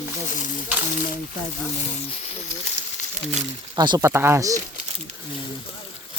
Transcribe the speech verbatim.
Kaso pataas.